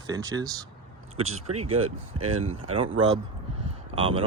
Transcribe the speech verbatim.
inches, which is pretty good. And I don't rub, um, I don't